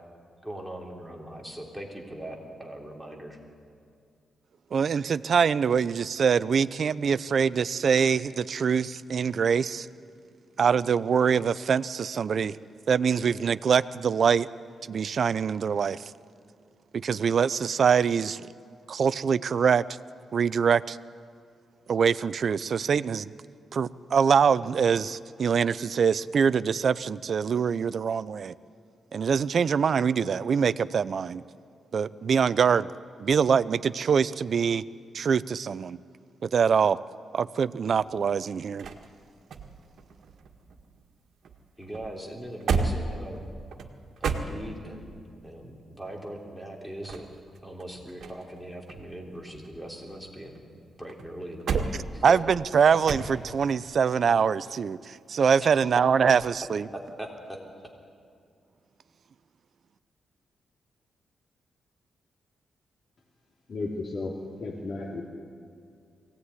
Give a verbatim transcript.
going on in our own lives. So thank you for that uh, reminder. Well, and to tie into what you just said, we can't be afraid to say the truth in grace out of the worry of offense to somebody. That means we've neglected the light to be shining in their life because we let society's culturally correct redirect away from truth. So Satan has allowed, as Neil Anderson would say, a spirit of deception to lure you the wrong way. And it doesn't change our mind. We do that. We make up that mind. But be on guard. Be the light. Make the choice to be truth to someone. With that, I'll, I'll quit monopolizing here. You guys, isn't it amazing how deep and vibrant Matt is at almost three o'clock in the afternoon versus the rest of us being bright and early in the morning? I've been traveling for twenty-seven hours, too. So I've had an hour and a half of sleep. Note to self, thank you, Matt.